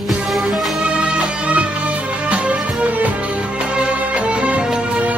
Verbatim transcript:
(no speech)